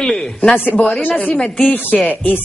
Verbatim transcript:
Να, μπορεί να συμμετείχε η